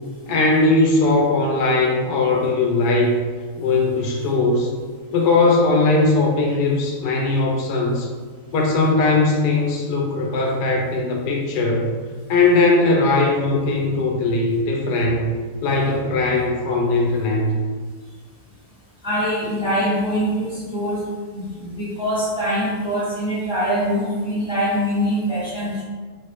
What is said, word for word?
And do you shop online or do you like going to stores? Because online shopping gives many options, but sometimes things look perfect in the picture and then arrive looking totally different, like a prank from the internet. I like going to stores because time clothes in a trial room feel like mini fashion